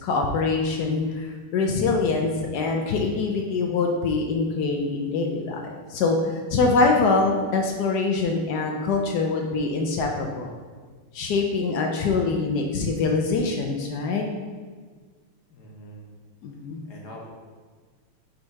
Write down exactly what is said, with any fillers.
cooperation, resilience, and creativity would be ingrained in daily life. So, survival, exploration, and culture would be inseparable, shaping a truly unique civilizations, right? Mhm. And now